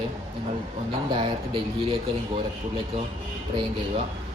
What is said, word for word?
നിങ്ങൾ ഒന്നും ഡയറക്റ്റ് ഡൽഹിയിലേക്കോ അല്ലെങ്കിൽ ഗോരഖ്പൂരിലേക്കോ ട്രെയിൻ കയറുക.